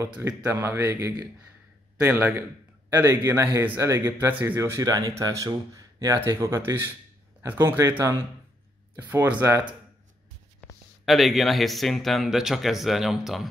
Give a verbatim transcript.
ott vittem már végig. Tényleg eléggé nehéz, eléggé precíziós irányítású játékokat is. Hát konkrétan Forzát eléggé nehéz szinten, de csak ezzel nyomtam.